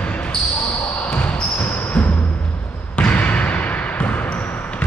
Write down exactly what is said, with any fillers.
(no speech)